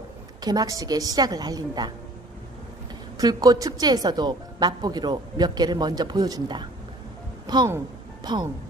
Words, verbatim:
개막식의 시작을 알린다. 불꽃 축제에서도 맛보기로 몇 개를 먼저 보여준다. 펑, 펑.